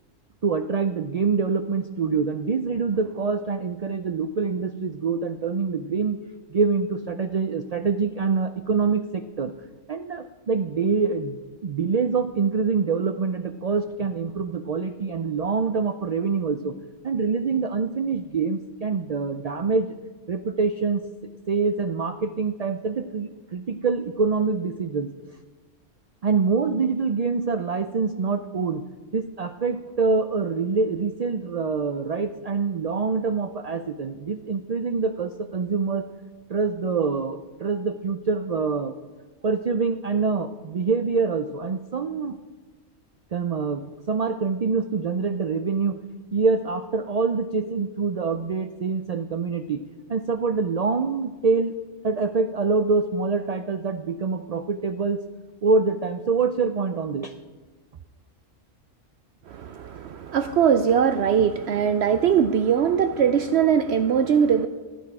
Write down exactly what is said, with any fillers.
to attract the game development studios, and this reduce the cost and encourage the local industries growth and turning the game game into strategic strategic and uh, economic sector. And uh, like de- delays of increasing development and the cost can improve the quality and long term of revenue also. And releasing the unfinished games can uh, damage reputations, sales and marketing times that are cri- critical economic decisions. And most digital games are licensed not owned. This affect uh, uh, rela- resale uh, rights and long term of assets, and this increasing the cons- consumers trust the trust the future uh, perceiving and uh, behavior also. And some some, uh, some are continues to generate the revenue years after all the chasing through the update, sales, and community, and support the long tail that affect allow those smaller titles that become a profitables over the time. So, what's your point on this? Of course, you're right, and I think beyond the traditional and emerging revenue